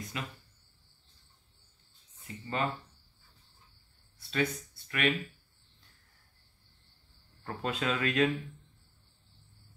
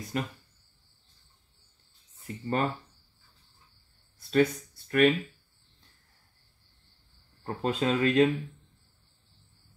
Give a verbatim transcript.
ना sigma stress strain proportional region